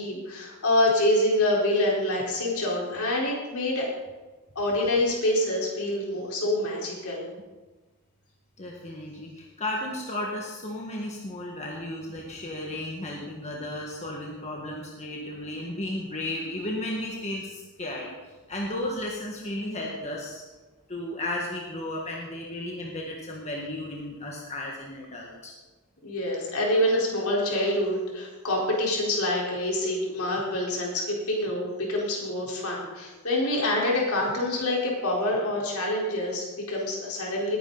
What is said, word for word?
keep uh, chasing a villain like Switch On, and it made ordinary spaces feel mo- so magical. Definitely. Cartoons taught us so many small values like sharing, helping others, solving problems creatively, and being brave even when we feel scared. And those lessons really helped us to as we grow up, and they really embedded some value in us as an adult. Yes, and even a small childhood competitions like racing, marbles, and skipping rope becomes more fun. When we added a cartoons like a power or challenges becomes suddenly